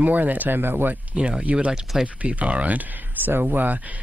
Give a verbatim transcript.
more in that time about what, you know, you would like to play for people. All right. So uh,